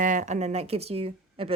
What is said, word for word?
Uh, and then that gives you a bit